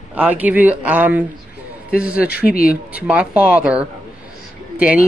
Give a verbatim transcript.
I'll give you, um, this is a tribute to my father, Danny